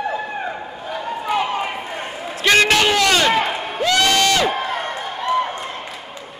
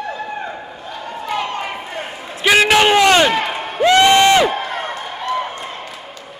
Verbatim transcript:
Let's get another one! Woo!